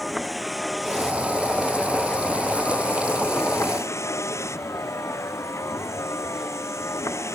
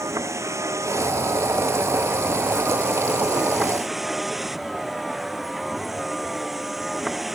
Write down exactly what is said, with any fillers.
(no speech)